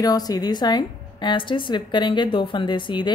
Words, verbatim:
और सीधी साइड ऐसे स्लिप करेंगे, दो फंदे सीधे